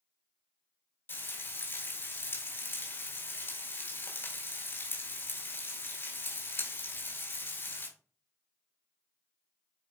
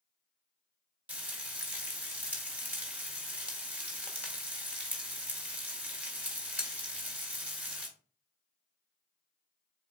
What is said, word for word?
(no speech)